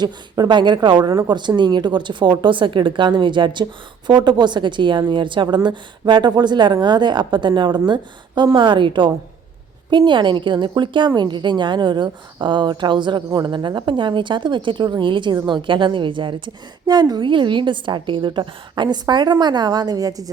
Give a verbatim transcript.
ഇവിടെ ഭയങ്കര ക്രൗഡാണ്. കുറച്ച് നീങ്ങിയിട്ട് കുറച്ച് ഫോട്ടോസൊക്കെ എടുക്കാമെന്ന് വിചാരിച്ചു, ഫോട്ടോ പോസ്റ്റൊക്കെ ചെയ്യാമെന്ന് വിചാരിച്ചു. അവിടെ നിന്ന് വാട്ടർഫോൾസിൽ ഇറങ്ങാതെ അപ്പം തന്നെ അവിടെ നിന്ന് മാറിയിട്ടോ. പിന്നെയാണ് എനിക്ക് തോന്നിയത് കുളിക്കാൻ വേണ്ടിയിട്ട് ഞാനൊരു ട്രൗസറൊക്കെ കൊണ്ടുവന്നിട്ടുണ്ടായിരുന്നു. അപ്പം ഞാൻ വിചാരിച്ചു അത് വെച്ചിട്ട് റീൽ ചെയ്ത് നോക്കിയാലോ എന്ന് വിചാരിച്ച് ഞാൻ റീൽ വീണ്ടും സ്റ്റാർട്ട് ചെയ്തു കേട്ടോ. അതിന് സ്പൈഡർമാൻ ആവാമെന്ന് വിചാരിച്ച്